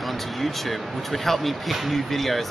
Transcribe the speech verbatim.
onto YouTube, which would help me pick new videos